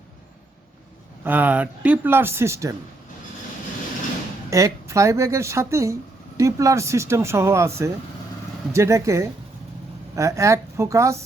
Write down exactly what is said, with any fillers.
টিপলার system, এক ফ্লাইব্যাগের সাথেই টিপলার system সহ আছে, যেটাকে এক ফোকাস